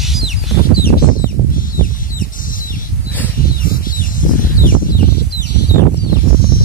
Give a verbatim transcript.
(no speech)